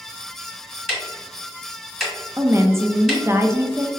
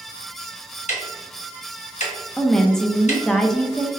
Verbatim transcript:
Oh, Nancy, will you guide me, please?